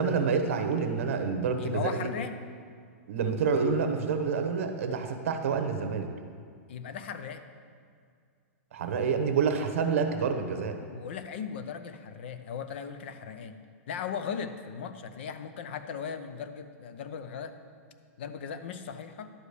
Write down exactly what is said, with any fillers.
انما لما يطلع يقول ان انا ضربه الجزاء هو حراق. لما طلعوا يقولوا لا مفيش ضربه جزاء، قالوا لا ده حسبتها احتواء للزمالك. يبقى ده حراق. حراق ايه يا ابني؟ بقول لك حسب لك ضربه جزاء. بقول لك ايوه ده راجل حراق، هو طلع يقول كده حرقان. لا هو غلط في الماتش، هتلاقيه ممكن حتى لو هي ضربه ضربه ضربه جزاء مش صحيحه